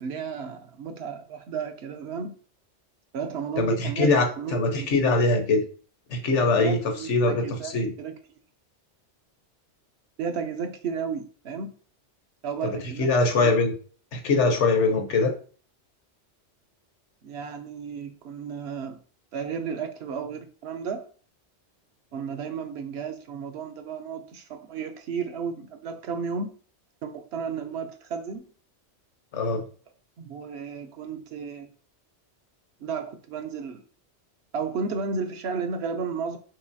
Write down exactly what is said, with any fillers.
ليها متعة لوحدها كده، فاهم؟ فات طب رمضان ما دي تحكي لي كلهم ع... طب كلهم ما تحكي لي بيشكروا. عليها كده، احكي لي على اي ليها تفصيلة ليها من أجزاء التفاصيل. كده كتير، ليها تجهيزات كتير أوي، فاهم؟ أو بقى طب ما تحكي لي تجهيزات على شوية من احكي لي على شوية منهم كده. يعني كنا، ده غير الأكل بقى وغير الكلام ده، كنا دايما بنجهز رمضان ده بقى، نقعد نشرب مية كتير أوي من قبلها بكام يوم، كان مقتنع إن المية بتتخزن. اه. وكنت، لا كنت بنزل، أو كنت بنزل في الشارع، لأن غالبا معظم